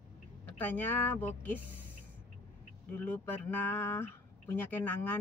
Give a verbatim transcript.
Katanya Bokis dulu pernah punya kenangan